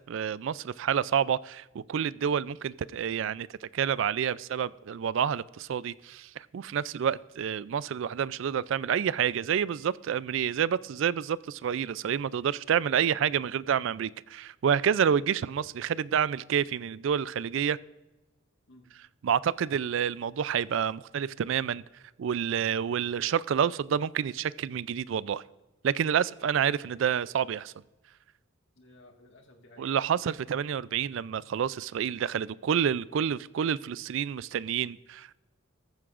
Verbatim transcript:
آآ مصر في حالة صعبة، وكل الدول ممكن تت يعني تتكالب عليها بسبب وضعها الاقتصادي، وفي نفس الوقت آآ مصر لوحدها مش هتقدر تعمل أي حاجة، زي بالضبط أمري زي بت زي بالضبط إسرائيل، إسرائيل ما تقدرش تعمل أي حاجة من غير دعم أمريكا، وهكذا لو الجيش المصري خد الدعم الكافي من الدول الخليجية، باعتقد ال الموضوع هيبقى مختلف تمامًا، وال والشرق الأوسط ده ممكن يتشكل من جديد والله، لكن للأسف أنا عارف إن ده صعب يحصل. للأسف دي حقيقة. واللي حصل في تمانية وأربعين لما خلاص إسرائيل دخلت وكل ال كل كل الفلسطينيين مستنيين